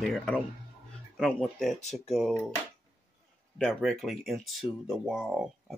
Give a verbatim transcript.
there. I don't I don't want that to go directly into the wall. I